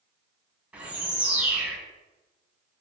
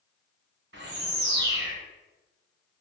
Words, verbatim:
(no speech)